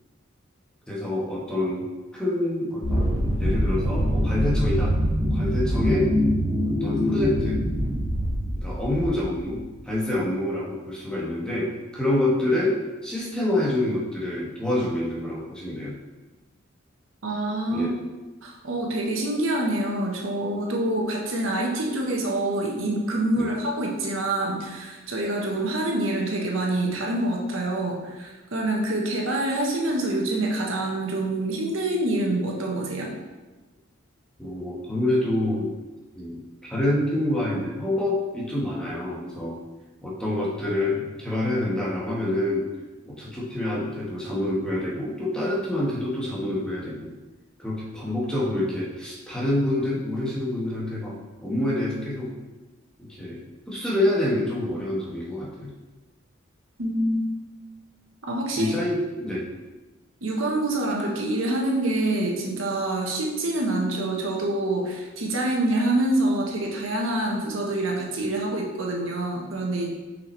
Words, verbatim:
그래서 어떤 큰 뭘까 예를 들어서 뭐 관세청이다. 관세청의 어떤 프로젝트, 그러니까 업무적 업무, 발생 업무라고 볼 수가 있는데 그런 것들을 시스템화해주는 것들을 도와주고 있는 거라고 보시면 돼요. 아. 예. 어 되게 신기하네요. 저도 같은 아이티 쪽에서 이 근무를 네. 하고 있지만 저희가 좀 하는 일은 되게 많이 다른 것 같아요. 그러면 그 개발하시면서 요즘에 가장 좀 힘든 일은 어떤 거세요? 뭐 아무래도 이 다른 팀과 이제 협업이 좀 많아요. 그래서 어떤 것들을 개발해야 된다라고 하면은 뭐 저쪽 팀한테도 자문을 구해야 되고 또 다른 팀한테도 또 자문을 구해야 되고 그렇게 반복적으로 이렇게 다른 분들 모르시는 분들한테 막 업무에 대해서 계속 이렇게 흡수를 해야 되는 게 좀 어려운 점인 것 같아요. 음. 아 확실히 디자인 네. 유관부서랑 그렇게 일하는 게 진짜 쉽지는 않죠. 저도 디자인 일 하면서 되게 다양한 부서들이랑 같이 일을 하고 있거든요. 그런데